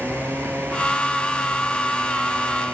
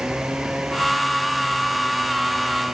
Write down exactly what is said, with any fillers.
(no speech)